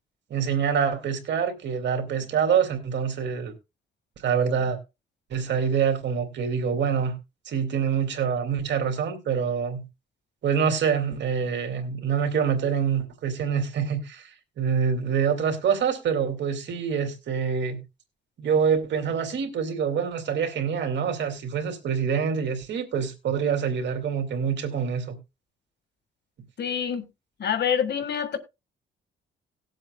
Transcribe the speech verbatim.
enseñar a pescar que dar pescados. Entonces, la verdad, esa idea como que digo, bueno, sí tiene mucha, mucha razón, pero pues no sé, eh, no me quiero meter en cuestiones de, de- de otras cosas, pero pues sí, este, yo he pensado así, pues digo, bueno, estaría genial, ¿no? O sea, si fueses presidente y así, pues podrías ayudar como que mucho con eso. Sí, a ver, dime otra.